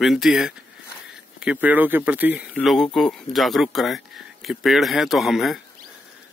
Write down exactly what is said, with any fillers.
विनती है कि पेड़ों के प्रति लोगों को जागरूक कराएं कि पेड़ हैं तो हम हैं,